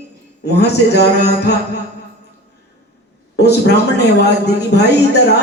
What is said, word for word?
वहां से जा रहा था, उस ब्राह्मण ने आवाज दी कि भाई इधर आ।